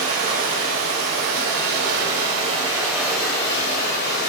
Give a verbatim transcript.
(no speech)